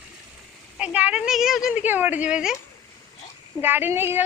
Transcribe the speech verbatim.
गाड़ी नहीं जाऊँ के बड़े जी गाड़ी नहीं